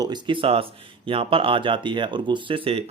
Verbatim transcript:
तो इसकी सास यहाँ पर आ जाती है और गुस्से से